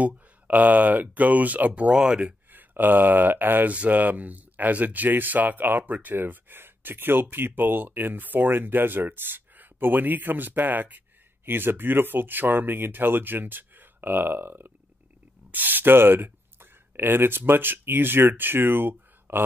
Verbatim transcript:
uh, goes abroad uh, as um, as a J SOC operative to kill people in foreign deserts. But when he comes back, he's a beautiful, charming, intelligent uh, stud, and it's much easier to